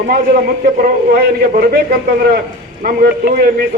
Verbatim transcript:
ಸಮಾಜದ ಮುಖ್ಯ ವಾಹಿನಿಗೆ ಬರಬೇಕಂತಂದ್ರೆ ನಮ್ಗೆ ಟೂ ಎ